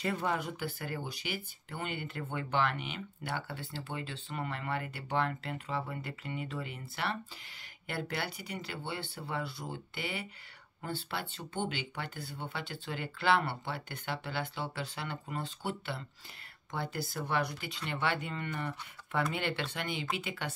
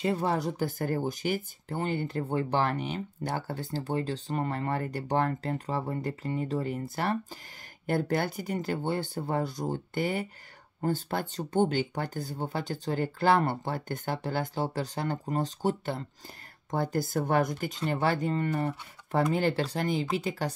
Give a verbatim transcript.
Ce vă ajută să reușiți? Pe unii dintre voi banii, dacă aveți nevoie de o sumă mai mare de bani pentru a vă îndeplini dorința, iar pe alții dintre voi o să vă ajute un spațiu public, poate să vă faceți o reclamă, poate să apelați la o persoană cunoscută, poate să vă ajute cineva din familie, persoane iubite ca